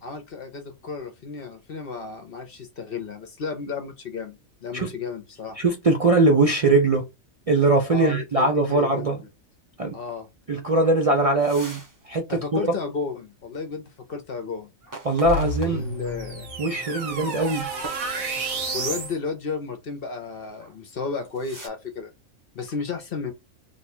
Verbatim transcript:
عمل ك- كذا كوره رافينيا رافينيا ما ما عرفش يستغلها، بس لا لا ماتش جامد، لا شوف، ماتش جامد بصراحه. شفت الكرة اللي بوش رجله اللي رافينيا اه اتلعب دي اتلعبها فوق حلوه العارضة؟ جدا. اه الكرة ده انا زعلان عليها قوي، حتة انا كورة. فكرتها جون والله بجد، فكرتها جون. والله العظيم وال وش رجله جامد قوي. والواد الواد جيرارد مارتين بقى مستواه بقى كويس على فكره، بس مش احسن من